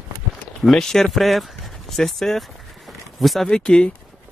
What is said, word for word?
Mes chers frères, chers sœurs, vous savez que